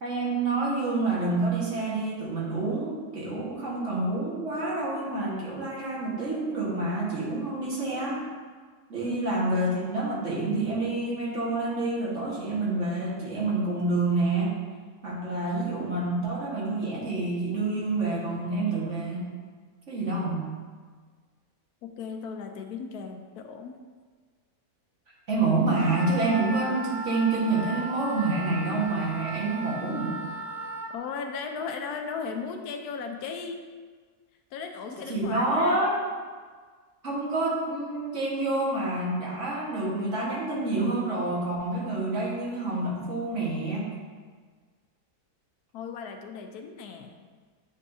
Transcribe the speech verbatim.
Hai em nói Dương là đừng có đi xe đi, tụi mình uống kiểu không cần uống quá đâu, nhưng mà kiểu lai rai một tí cũng được mà, chị cũng không đi xe á. Đi làm về thì nếu mà tiện thì em đi metro lên đi, rồi tối chị em mình về, chị em mình cùng đường nè. Hoặc là ví dụ mình tối đó mày vui vẻ thì chị đưa Dương về, còn em tự về, cái gì đâu. Ok, tôi là tỷ Bến Trà, tôi ổn. Em ổn mà, chứ em cũng có chen chân vào cái mối quan hệ này đâu mà em không ổn. Ôi, đấy, đâu, đâu, đâu hề muốn chen vô làm chi. Tôi đến ổn sẽ đứng Thì ngoài mà. đó, không có chen vô mà đã được người ta nhắn tin nhiều hơn rồi, còn cái người đây như Hồng Đặng Phu nè. Thôi quay lại chủ đề chính nè.